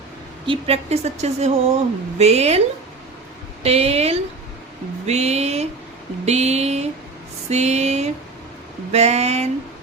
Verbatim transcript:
की प्रैक्टिस अच्छे से हो। वेल, टेल, वे, डे, से, वैन,